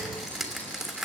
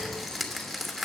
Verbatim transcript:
(no speech)